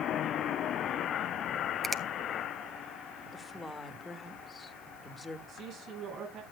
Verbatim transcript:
A fly, perhaps, observed.